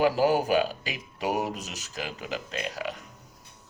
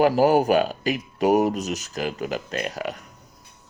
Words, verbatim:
nova em todos os cantos da terra.